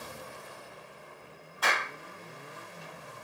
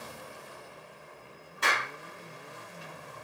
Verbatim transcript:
(no speech)